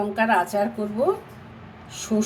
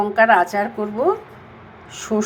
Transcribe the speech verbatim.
লঙ্কার আচার করব,